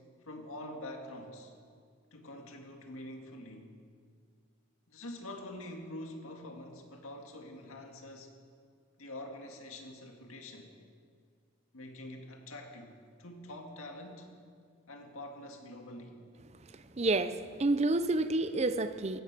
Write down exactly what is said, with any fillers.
from all backgrounds to contribute meaningfully. This not only improves performance but also enhances the organization's reputation, making it attractive to top talent and partners globally. Yes, inclusivity is a key.